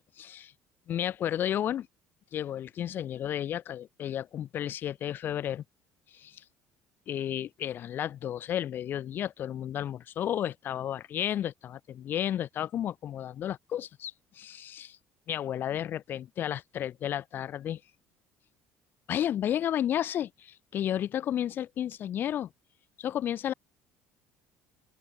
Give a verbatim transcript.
Me acuerdo yo, bueno, llegó el quinceañero de ella, que ella cumple el siete de febrero, eh, eran las doce del mediodía, todo el mundo almorzó, estaba barriendo, estaba atendiendo, estaba como acomodando las cosas. Mi abuela de repente a las tres de la tarde, vayan, vayan a bañarse, que ya ahorita comienza el quinceañero, eso comienza a las